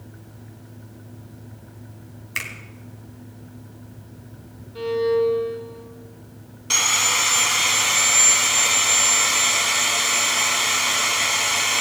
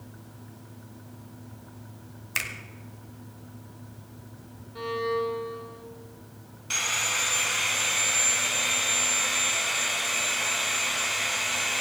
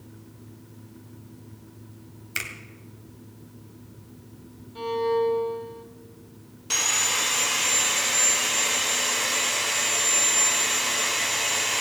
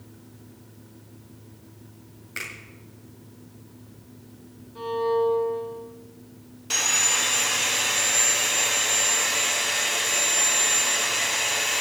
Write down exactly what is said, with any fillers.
(no speech)